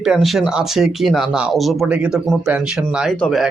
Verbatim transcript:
Pension আছে কি না? না, অজুপটে কিন্তু কোনো পেনশন নাই, তবে